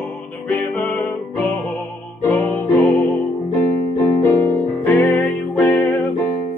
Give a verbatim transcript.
The river roll, roll, roll.